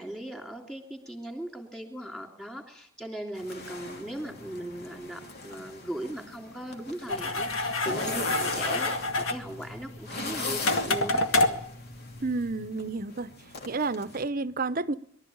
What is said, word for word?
đại lý ở cái cái chi nhánh công ty của họ, đó, cho nên là mình cần nếu mà mình, ờ, nợ ờ, gửi mà không có đúng thời hạn á, thì nó sẽ chậm trễ và cái hậu quả nó cũng khá là nghiêm trọng luôn á. Ừm, mình hiểu rồi. Nghĩa là nó sẽ liên quan rất